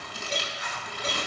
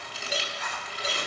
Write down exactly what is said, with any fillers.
(no speech)